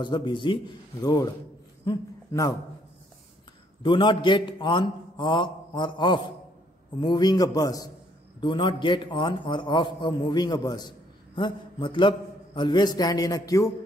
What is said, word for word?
was the busy road. Hmm. Now, do not get on or, or off moving a bus. Do not get on or off a moving a bus. Huh? मतलब always stand in a queue